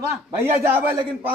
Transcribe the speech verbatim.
भैया जावा लेकिन